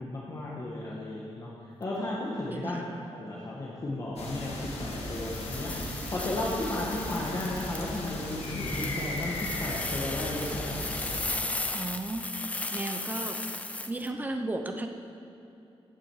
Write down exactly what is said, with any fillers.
มาก ๆ เลยอะไรอย่างงี้เนาะ แล้วถ้าพูดถึงในด้านอื่นล่ะครับ อย่างคุณบอกว่าแม่คุณปรับตัว อย่างเงี้ย พอจะเล่าที่มาที่ไปได้ไหมครับว่าทำไมคุณถึงมีแฟนต้องปรับตัวได้เยอะขนาดนี้? อ๋อ แมวก็มีทั้งพลังบวกกับ พ